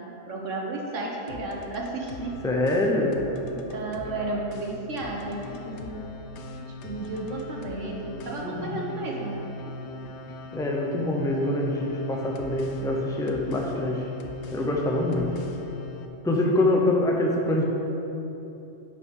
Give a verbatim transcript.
Procurar os sites piratas pra assistir. Sério? Ah, eu era muito viciada. Tipo, no dia do lançamento. Tava acompanhando mesmo. Era muito bom mesmo quando a gente passava também. Eu assistia bastante. Eu gostava muito. Inclusive quando, quando aqueles